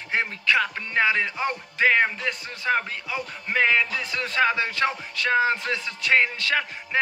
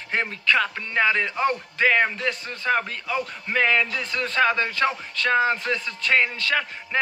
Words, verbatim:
And we copping out it, oh damn, this is how we, oh man, this is how the show shines, this is chain and shine.